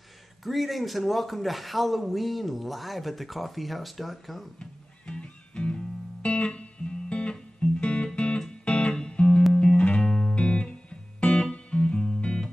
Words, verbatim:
Greetings and welcome to Halloween live at the coffee house dot com.